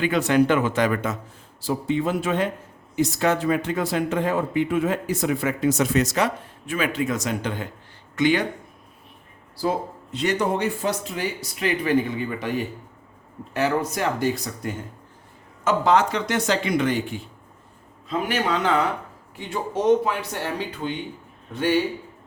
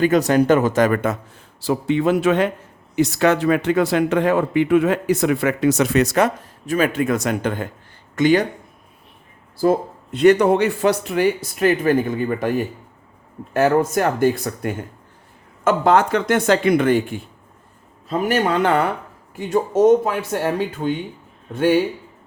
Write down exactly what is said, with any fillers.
Geometrical centre होता है बेटा। सो पी वन जो है इसका ज्योमेट्रिकल सेंटर है और पी टू जो है इस रिफ्रैक्टिंग सरफेस का ज्योमेट्रिकल सेंटर है। क्लियर? सो so, ये तो हो गई फर्स्ट रे स्ट्रेट वे निकल गई बेटा, ये एरो से आप देख सकते हैं। अब बात करते हैं सेकंड रे की। हमने माना कि जो ओ पॉइंट से एमिट हुई रे